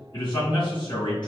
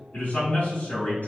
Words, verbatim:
It is unnecessary